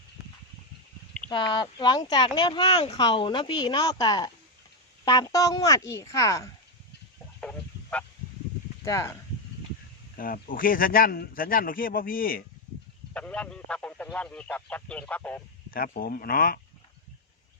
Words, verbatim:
ก็หลังจากแนวทางเขานะพี่นอกอะตามต้องงวดอีกค่ะจ้ะครับโอเคสัญญาณสัญญาณโอเคป่ะพี่สัญญาณดีครับผมสัญญาณดีครับชัดเจนครับผมครับผมเนาะ